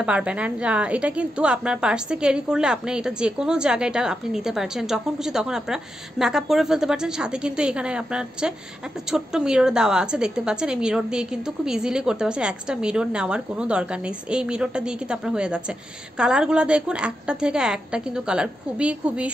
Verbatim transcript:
পারবেন। অ্যান্ড এটা কিন্তু আপনার পার্সে ক্যারি করলে আপনি এটা যে কোনো জায়গায় এটা আপনি নিতে পারছেন, যখন খুশি তখন আপনারা মেকআপ করে ফেলতে পারছেন। সাথে কিন্তু এখানে আপনার হচ্ছে একটা ছোট্ট মিরর দেওয়া আছে, দেখতে পাচ্ছেন। এই মিরর দিয়ে কিন্তু খুব ইজিলি করতে পারছেন, এক্সট্রা মিরর নেওয়ার কোনো দরকার নেই। এই মিররটা দিয়ে কিন্তু আপনার হয়ে যাচ্ছে। কালারগুলো দেখুন, একটা থেকে একটা কিন্তু কালার খুবই খুবই